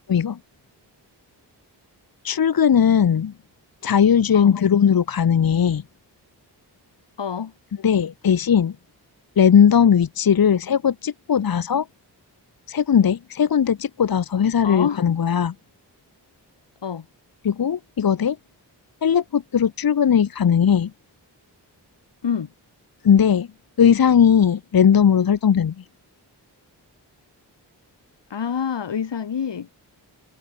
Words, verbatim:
어, 이거. 출근은 자율주행 어, 드론으로 가능해. 어. 근데 대신 랜덤 위치를 세 곳 찍고 나서 세 군데? 세 군데 찍고 나서 회사를 어? 가는 거야. 어. 그리고 이거 돼? 텔레포트로 출근이 가능해. 응. 근데 의상이 랜덤으로 설정된대. 아, 의상이